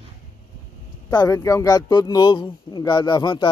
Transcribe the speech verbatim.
Tá vendo que é um gado todo novo, um gado à vontade.